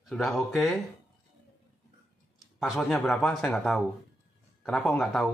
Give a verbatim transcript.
Sudah oke. Passwordnya berapa? Saya nggak tahu. Kenapa nggak tahu?